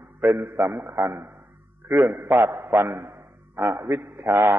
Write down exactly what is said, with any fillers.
เป็นสำคัญเครื่องฟาดฟันอวิชชา